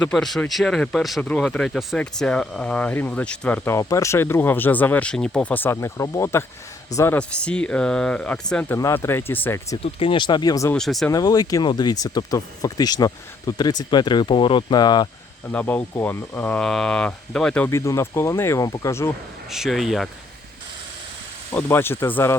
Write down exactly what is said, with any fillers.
До першої черги, перша, друга, третя секція Грінвуда четвертого. Перша і друга вже завершені по фасадних роботах. Зараз всі е, акценти на третій секції. Тут, звісно, об'єм залишився невеликий, ну дивіться, тобто фактично тут тридцять метрів і поворот на, на балкон. Е, давайте обійду навколо неї, вам покажу, що і як. От бачите, зараз